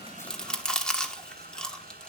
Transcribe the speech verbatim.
(no speech)